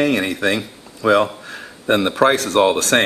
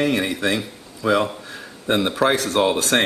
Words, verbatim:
anything, well, then the price is all the same.